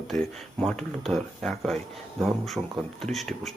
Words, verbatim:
Martin Luther একাই ধর্ম সংক্রান্ত ত্রিশটি পুস্তক